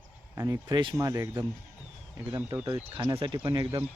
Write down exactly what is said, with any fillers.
आणि फ्रेश माल आहे एकदम एकदम टवटवीत, खाण्यासाठी पण एकदम